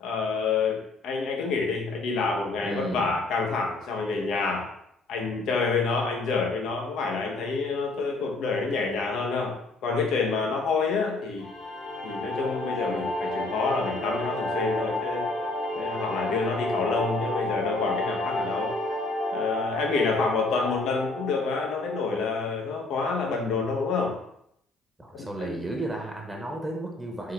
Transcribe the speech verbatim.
Ờ, anh anh cứ nghỉ đi, anh đi làm một ngày vất Ừ. vả căng thẳng xong anh về nhà, anh chơi với nó, anh giỡn với nó, có phải là anh thấy ờ, thôi cuộc đời nó nhẹ nhàng hơn không? Còn cái chuyện mà nó hôi á thì thì nói chung bây giờ mình phải chịu khó là mình tắm cho nó thường xuyên thôi chứ, chứ hoặc là đưa nó đi cầu lông chứ bây giờ đâu còn cái nào khác ở đâu. Ờ, em nghĩ là khoảng một tuần một lần cũng được á, nó đến nỗi là nó quá là bận rộn đâu đúng không? Sao lì dữ vậy ta, anh đã nói tới mức như vậy